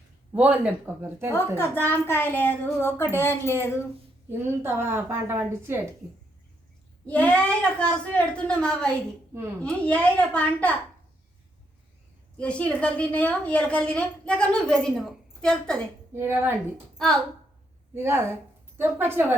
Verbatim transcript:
బోలు తెంపుకోపోరు ఒక్క జామకాయ లేదు ఒక్కటేం లేదు ఇంత పంట పండించేటికి ఏళ్ళ ఖర్చు పెడుతున్నాం అవ్వ ఇది ఏళ్ళ పంట ఇక చీలకలు తిన్నాయో ఈలకలు తినాయో లేక నువ్వే తిన్నావు తెలుస్తుంది ఇక వండి ఇది కాదా తెంపచ్చిన